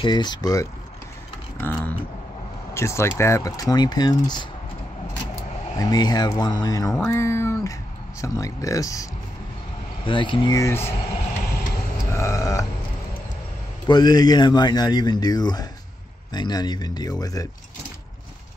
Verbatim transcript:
case, but um, just like that, but twenty pins. I may have one laying around, something like this, that I can use. Uh, but then again, I might not even do, might not even deal with it.